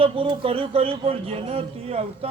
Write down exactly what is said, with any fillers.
પૂરું કર્યું કર્યું પણ જેને તી આવતા